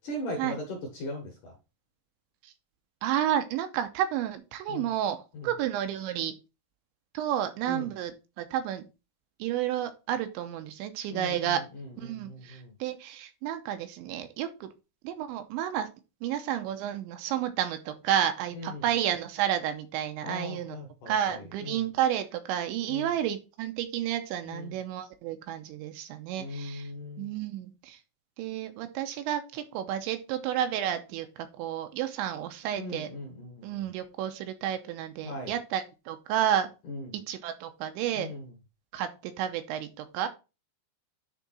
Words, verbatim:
チェンマイとはい。またちょっと違うんですか？ああ、なんか多分、タイうん。もうん。北部の料理と南うん。部は多分いろいろあると思うんですね、違うんうんうんうんいが。うん。うんで、なんかですね、よく、でも、まあまあ、皆さんご存知のソムタムとか、ああいうパうんうん。パイヤのサラダみたいな、ああいうのああ、はいとか、はいはい。グリーンうん。カレーとか、い、いわうん。ゆる一般的なやつは何うん。でもある感じでしたうーね。うん。ん。で、私が結構バジェットトラベラーっていうか、こう、予算を抑うんうんうんえて、うん、旅行するタイプなんで、はい。屋台とか、うん。市場とかでうん。買って食べたりとか、